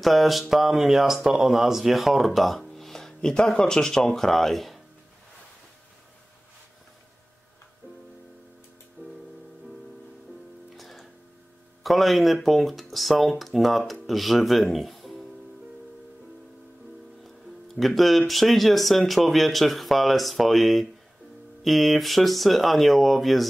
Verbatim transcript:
też tam miasto o nazwie Horda. I tak oczyszczą kraj. Kolejny punkt. Sąd nad żywymi. Gdy przyjdzie Syn Człowieczy w chwale swojej i wszyscy aniołowie z